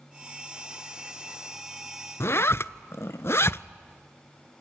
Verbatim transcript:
(no speech)